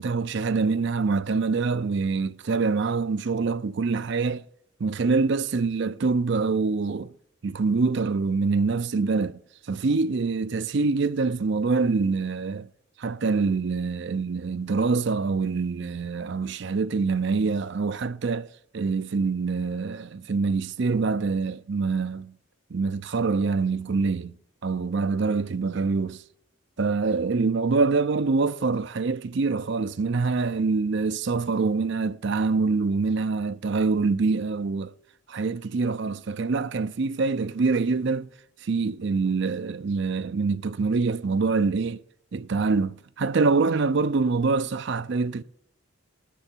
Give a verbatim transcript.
تاخد شهادة منها معتمدة وتتابع معاهم شغلك وكل حاجة من خلال بس اللابتوب أو الكمبيوتر من نفس البلد. ففي آه، تسهيل جدا في موضوع ال- حتى ال- ال- الدراسة أو ال- أو الشهادات الجامعية، أو حتى آه، في ال- في الماجستير بعد ما ما تتخرج يعني من الكلية، أو بعد درجة البكالوريوس. فالموضوع ده برضو وفر حاجات كتيرة خالص، منها السفر ومنها التعامل ومنها تغير البيئة وحاجات كتيرة خالص. فكان لا كان في فايدة كبيرة جدا في ال- م- من التكنولوجيا في موضوع الايه التعلم. حتى لو رحنا برضو لموضوع الصحة هتلاقي